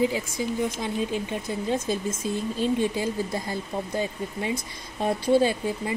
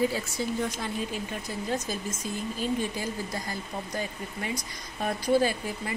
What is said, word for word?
Heat exchangers and heat interchangers will be seeing in detail with the help of the equipments. Uh, through the equipment